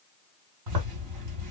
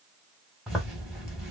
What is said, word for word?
(no speech)